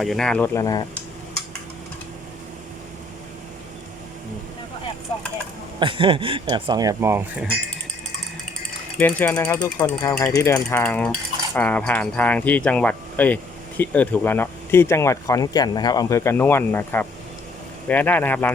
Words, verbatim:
อยู่หน้ารถแล้วนะแล้วก็แอบส่องแอบมองแอบส่องแอบมองเรียนเชิญนะครับทุกคนครับใครที่เดินทางผ่านทางที่จังหวัดเอ้ยที่เออถูกแล้วเนาะที่จังหวัดขอนแก่นนะครับอำเภอกระนวนนะครับแวะได้นะครับร้าน